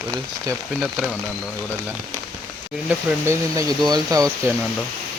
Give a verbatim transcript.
ഒരു സ്റ്റെപ്പിൻ്റെ അത്രയും ഉണ്ട് കണ്ടോ ഇവിടെ എല്ലാം. വീടിൻ്റെ ഫ്രണ്ടിൽ നിന്നെങ്കിൽ ഇതുപോലത്തെ അവസ്ഥയാണ് കണ്ടോ.